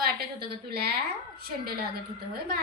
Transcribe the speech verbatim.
वाटत होतं का तुला? शंड लागत होतं होय?